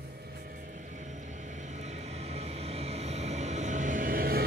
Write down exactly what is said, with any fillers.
(no speech)